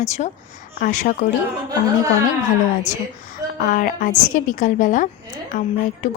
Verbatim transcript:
আছো, আশা করি অনেক অনেক ভালো আছো। আর আজকে বিকালবেলা আমরা একটু